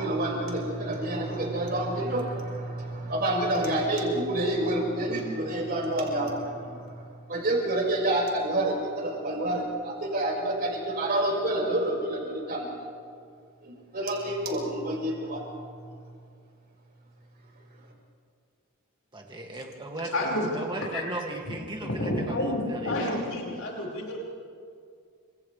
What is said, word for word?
Lawan kita kita dah biar kita jalan itu. Abang kita biar kita itu boleh ikut jadi boleh jalan jalan. Macam kita jalan kan hari kita dah bangun. Nanti kita ada kan itu arah lalu kita lalu kita kita jalan. Memang itu bagi tuan. Pada awal awal kalau kita kita kita tahu. Aduh, betul.